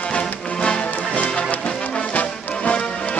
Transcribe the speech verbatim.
(no speech)